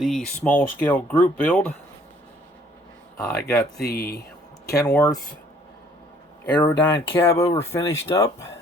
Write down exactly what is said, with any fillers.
the small scale group build. I got the Kenworth Aerodyne cab over finished up.